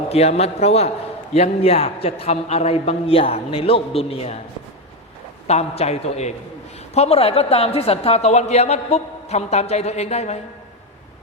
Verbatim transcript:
กิยามัตเพราะว่ายังอยากจะทำอะไรบางอย่างในโลกดุนยาตามใจตัวเองเพราะเมื่อไหร่ก็ตามที่ศรัทธาต่อวันกิยามัตปุ๊บทำตามใจตัวเองได้ไหม